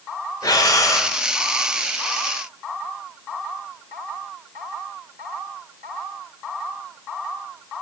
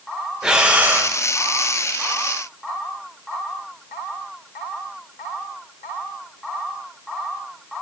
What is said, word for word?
(no speech)